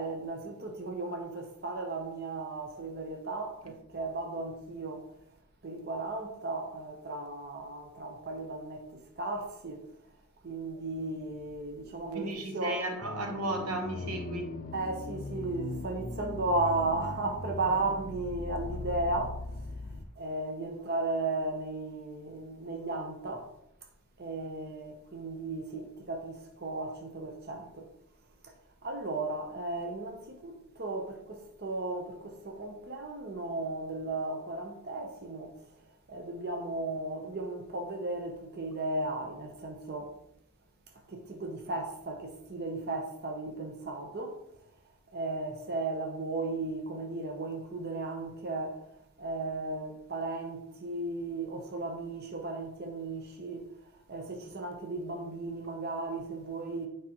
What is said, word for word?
Innanzitutto ti voglio manifestare la mia solidarietà perché vado anch'io per i quaranta eh, tra, tra un paio d'annetti scarsi, quindi diciamo quindi ci sei a, a ruota, mi segui? Eh sì sì, sto iniziando a, a prepararmi all'idea eh, di entrare nei, negli ANTA, e quindi sì, ti capisco al cento per cento. Allora, eh, innanzitutto per questo, per questo compleanno del quarantesimo eh, dobbiamo, dobbiamo un po' vedere tu che idee hai, nel senso che tipo di festa, che stile di festa avevi pensato, eh, se la vuoi, come dire, vuoi includere anche eh, parenti o solo amici o parenti amici, eh, se ci sono anche dei bambini magari, se vuoi